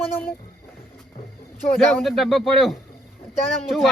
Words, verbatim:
ડબ્બો પડ્યો